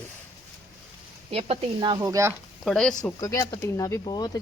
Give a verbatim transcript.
ਇਹ ਪਤੀਨਾ ਹੋ ਗਿਆ ਥੋੜਾ ਜਿਹਾ ਸੁੱਕ ਗਿਆ, ਪਤੀਨਾ ਵੀ ਬਹੁਤ